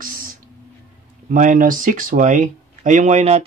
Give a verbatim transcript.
x minus six y, ay yung y natin